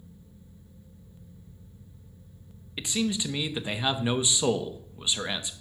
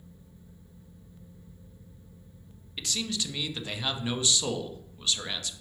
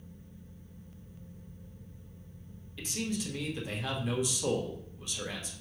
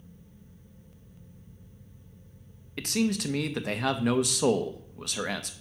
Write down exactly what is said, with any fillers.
"It seems to me that they have no soul," was her answer.